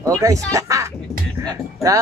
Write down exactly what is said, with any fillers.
Oh guys.